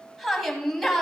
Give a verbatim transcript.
I am not